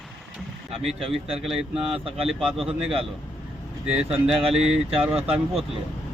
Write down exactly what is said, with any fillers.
आम्ही चोवीस तारखेला इथनं सकाळी पाच वाजता निघालो, ते संध्याकाळी चार वाजता आम्ही पोहोचलो.